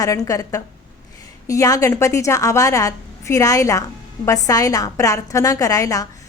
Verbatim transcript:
धारण करतं. या गणपतीच्या आवारात फिरायला, बसायला, प्रार्थना करायला